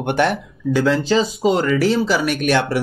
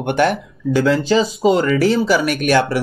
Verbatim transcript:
पता है डिबेंचर्स को रिडीम करने के लिए आप